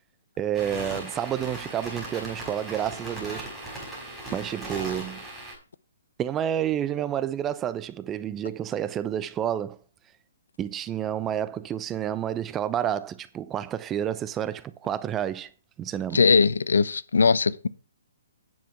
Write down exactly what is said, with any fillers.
É, sábado eu não ficava o dia inteiro na escola, graças a Deus. Mas, tipo, tem umas memórias engraçadas. Tipo, teve dia que eu saía cedo da escola e tinha uma época que o cinema ele ficava barato. Tipo, quarta-feira a sessão era tipo quatro reais no cinema. É, eu- nossa,